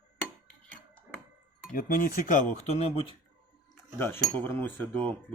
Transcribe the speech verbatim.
І от мені цікаво, хто-небудь... Да, ще повернуся до